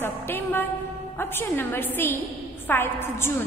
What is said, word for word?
September. Option number C ફાઇવ્થ June.